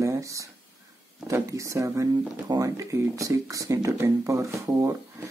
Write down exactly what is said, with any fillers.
less thirty-seven point eight six into ten power four